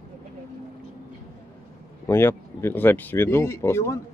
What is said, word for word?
Ну, я запись веду. И, и он